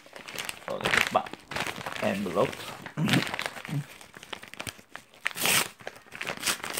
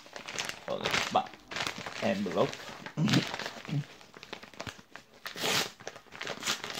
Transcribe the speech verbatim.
for the back envelope.